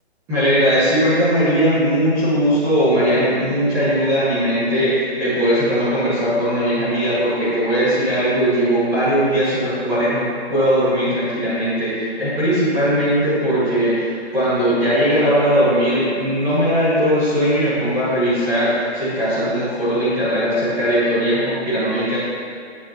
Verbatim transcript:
Me alegra. Sí, cuenta, me haría mucho gusto o me haría mucha ayuda a mi mente el poder sentarme a conversar con una vieja amiga, porque te voy a decir algo, llevo varios días en los cuales no puedo dormir tranquilamente. Es principalmente porque cuando ya llega la hora de dormir, no me da del todo el sueño y me pongo a revisar si acaso algún foro de internet acerca de teorías conspiranoicas.